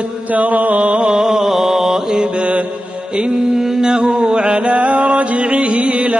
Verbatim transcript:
الترائب إنه على رجعه